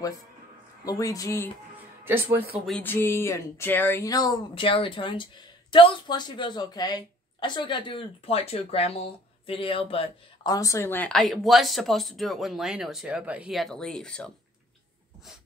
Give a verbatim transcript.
with Luigi, just with Luigi and Jerry. You know, Jerry Returns. Those plushie videos okay. I still gotta do part two Grandma video, but honestly, Lan I was supposed to do it when Lando was here, but he had to leave, so.